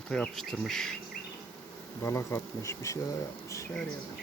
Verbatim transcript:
yapıştırmış. Balak atmış. Bir şeyler yapmış. Her yer.